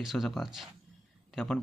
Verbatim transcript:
सोजा पाच ते आपण